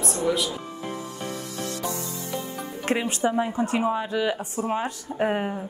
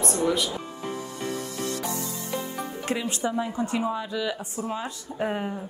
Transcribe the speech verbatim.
pessoas. Queremos também continuar a formar uh,